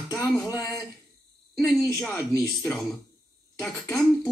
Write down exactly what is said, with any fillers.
Tamhle není žádný strom. Tak kam